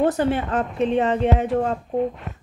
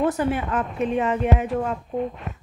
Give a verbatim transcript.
वो समय आपके लिए आ गया है जो आपको